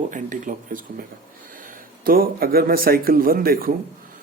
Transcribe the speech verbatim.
वो anti clockwise घूमेगा। तो अगर मैं साइकिल वन देखूं